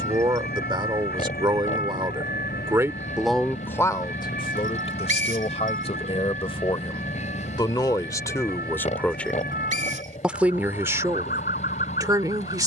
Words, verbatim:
roar of the battle was growing louder. Great blown clouds had floated to the still heights of air before him. The noise, too, was approaching. Softly near his shoulder. Turning, he